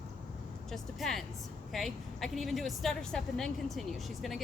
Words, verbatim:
Just depends, okay? I can even do a stutter step and then continue. She's gonna get